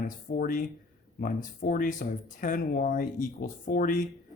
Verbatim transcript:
minus forty minus forty, so I have ten y equals forty.